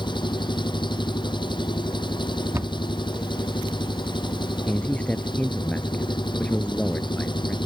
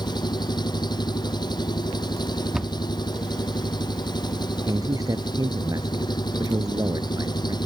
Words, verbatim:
And he steps into the basket, which will lower the light pressure.